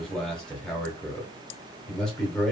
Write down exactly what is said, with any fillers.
last at Howard Grove. He must be very